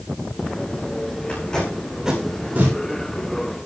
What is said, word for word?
(no speech)